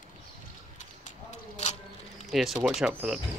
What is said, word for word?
Yeah, so watch out for them.